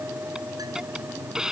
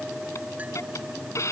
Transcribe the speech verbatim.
(no speech)